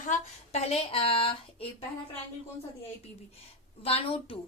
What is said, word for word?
पहले आ, ए, पहला ट्रायंगल कौन सा दिया है, पीबी वन ओ टू,